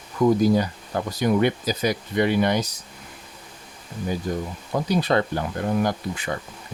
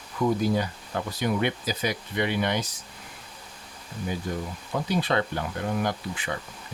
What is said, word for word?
hoodie niya. Tapos yung rip effect, very nice. Medyo konting sharp lang, pero not too sharp.